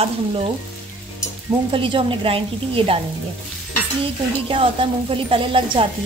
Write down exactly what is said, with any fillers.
अब हम लोग मूंगफली जो हमने ग्राइंड की थी ये डालेंगे, इसलिए क्योंकि क्या होता है मूंगफली पहले लग जाती